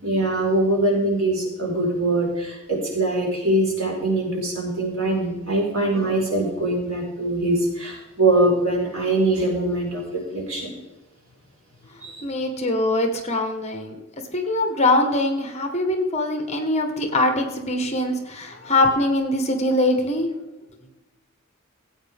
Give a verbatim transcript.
Yeah, overwhelming is a good word. It's like he's tapping into something primal. I find myself going back to his work when I need a moment of reflection. Me too, it's grounding. Speaking of grounding, have you been following any of the art exhibitions happening in the city lately?